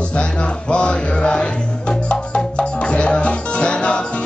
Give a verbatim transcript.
Stand up for your right. Get up, stand up.